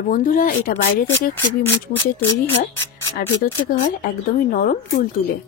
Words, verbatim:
বন্ধুরা এটা বাইরে থেকে খুবই মুচমুচে তৈরি হয় আর ভেতর থেকে হয় একদমই নরম তুলতুলে।